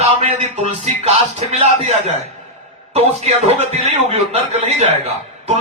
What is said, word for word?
में यदि तुलसी काष्ठ मिला दिया जाए तो उसकी अधोगति नहीं होगी, वो नर्क नहीं जाएगा।